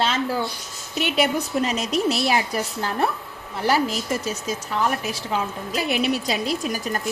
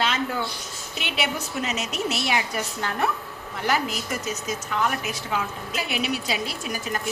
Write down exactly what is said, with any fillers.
దానిలో three table spoon అనేది నెయ్యి యాడ్ చేస్తున్నాను. మళ్ళీ నెయ్యితో చేస్తే చాలా టేస్ట్గా ఉంటుంది. ఎండుమిర్చి అండి చిన్న చిన్న